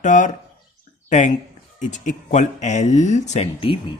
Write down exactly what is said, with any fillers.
water tank is equal L centimeter.